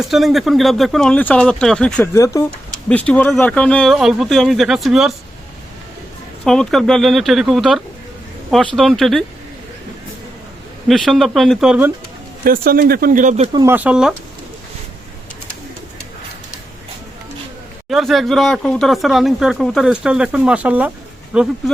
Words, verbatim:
Standing দেখবেন, graph দেখবেন, only চার হাজার টাকা ফিক্সড। যেহেতু বৃষ্টি পড়ে যার কারণে অল্পতেই আমি দেখাচ্ছি ভিউয়ার্স। চমৎকার ব্লাড লাইনের টেডি কবুতর, অসাধারণ টেডি, নিঃসন্দেহে আপনারা নিতে পারবেন। স্ট্যান্ডিং দেখবেন, গ্রাফ দেখবেন, মাশাআল্লাহ। ভিউয়ার্স এক জোড়া কবুতর আছে রানিং পেয়ার কবুতর, স্টাইল দেখবেন মাশাআল্লাহ। রফিক